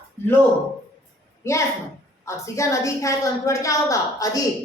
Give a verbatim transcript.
लो, yes, oxygen अधिक है तो अंतर्वर्त क्या होगा, अधिक।